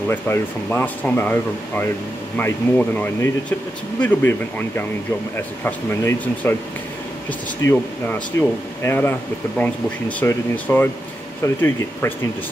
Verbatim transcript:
left over from last time. I, over, I made more than I needed. So it's a little bit of an ongoing job as the customer needs them. So just a steel, uh, steel outer with the bronze bush inserted inside. So they do get pressed into